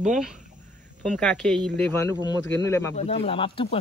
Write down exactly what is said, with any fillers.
Bon, pour me caquer, il devant nous pour montrer nous les maps.